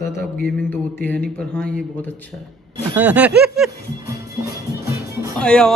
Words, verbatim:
ज़्यादा अब गेमिंग तो होती है नहीं, पर हाँ ये बहुत अच्छा है।